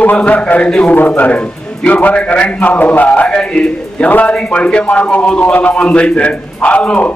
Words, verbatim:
ಬರ್ತಾರೆ, ಕರೆಂಟಿಗೂ ಬರ್ತಾರೆ. ಇವ್ರು ಬರೀ ಕರೆಂಟ್ ನವರಲ್ಲ, ಹಾಗಾಗಿ ಎಲ್ಲರಿಗೂ ಬಳಕೆ ಮಾಡ್ಕೋಬಹುದು ಅನ್ನೋ ಒಂದೈತೆ. ಹಾಲು